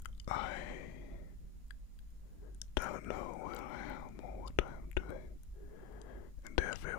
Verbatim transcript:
I don't know where I am or what I'm doing, and every